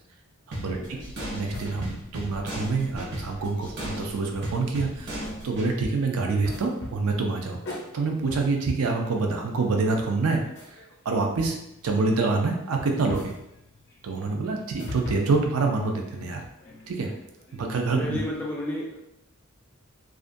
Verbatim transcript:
बोले ठीक। नेक्स्ट दिन हम तो रात को घूमे, रात शाम को उनको तो सुबह सुबह फ़ोन किया तो बोले ठीक है मैं गाड़ी भेजता हूँ और मैं तुम आ जाओ। तो हमने पूछा कि ठीक है आपको बद हमको बद्रीनाथ घूमना है और वापस चमोली तक आना है, आप कितना लोगे? तो उन्होंने बोला ठीक जो दे जो तुम्हारा मन हो देते थे यार, ठीक है। घर